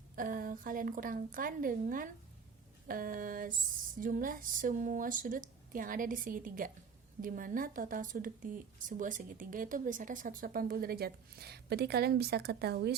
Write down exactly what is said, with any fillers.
uh, kalian kurangkan dengan uh, jumlah semua sudut yang ada di segitiga, dimana total sudut di sebuah segitiga itu bersara seratus delapan puluh derajat. Berarti kalian bisa ketahui